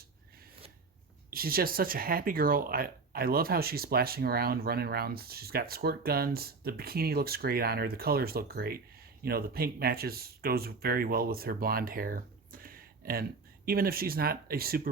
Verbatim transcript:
she's just such a happy girl. I, I love how she's splashing around, running around. She's got squirt guns. The bikini looks great on her. The colors look great. You know, the pink matches, goes very well with her blonde hair. And even if she's not a super